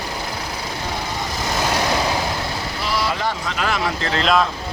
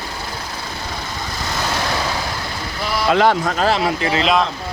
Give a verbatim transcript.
Alam, alam ng tirila.